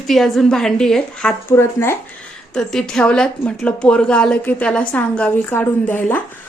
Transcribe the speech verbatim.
ती अजून भांडी आहेत, हात पुरत नाही तर ती ठेवल्यात. म्हटलं पोरगा आलं की त्याला सांगावी काढून द्यायला.